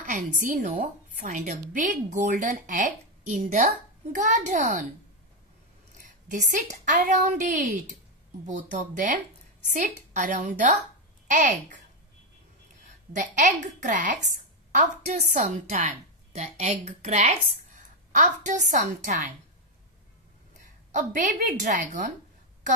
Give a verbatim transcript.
and Zeno find a big golden egg in the garden. They sit around it. Both of them sit around the egg. The egg cracks after some time. The egg cracks after some time. A baby dragon